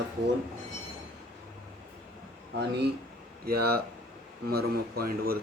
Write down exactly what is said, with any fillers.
phone आणि या मर्म पॉईंटवर